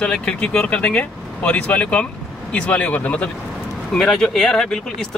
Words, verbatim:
वाले खिड़की की ओर कर देंगे और इस वाले को हम इस वाले को कर देंगे। मतलब मेरा जो एयर है बिल्कुल इस